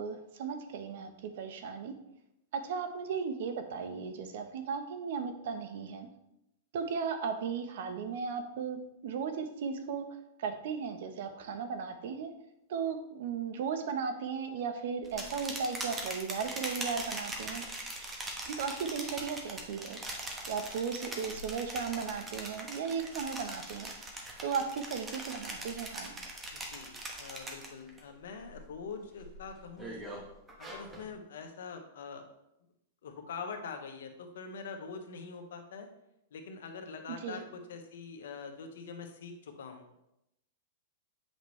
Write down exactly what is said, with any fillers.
समझ गई मैं आपकी परेशानी। अच्छा आप मुझे ये बताइए जैसे आपने कहा कि नियमितता नहीं है, तो क्या अभी हाल ही में आप रोज़ इस चीज़ को करते हैं? जैसे आप खाना बनाते हैं तो उम, रोज़ बनाते हैं या फिर ऐसा होता है कि आप रविवार के रविवार बनाते हैं? तो आपकी दिनचर्या कैसी है? क्या आप रोज़ अ, सुबह-शाम बनाते हैं या एक समय बनाते हैं? तो आप किस तरीके से बनाते हैं खाना? जी अ, बिल्कुल अ, मैं रोज़ का कहूँ There you ऐसा go. अगर उसमें ऐसा अ, रुकावट आ गई है तो फिर मेरा रोज़ नहीं हो पाता है। लेकिन अगर जी, लगातार कुछ ऐसी अ, जो चीज़ें मैं सीख चुका हूँ